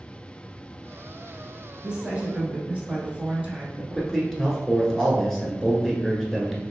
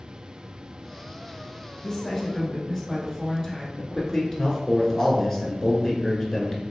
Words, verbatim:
This is actually been witnessed by the foreign type, the quickly tell Forth all this and boldly urge them to